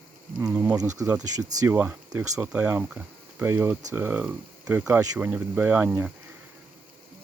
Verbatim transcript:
ну, можна сказати, що ціла трьохсота рамка. Період е, перекачування, відбирання